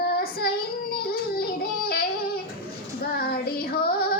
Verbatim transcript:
ಇನ್ನಿಲ್ಲಿದೆ ಗಾಡಿ ಹೋ